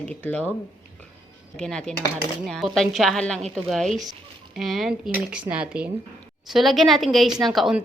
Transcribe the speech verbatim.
itlog. Lagyan natin ng harina. So, tansyahan lang ito guys. And i-mix natin. So, lagyan natin guys ng kaunti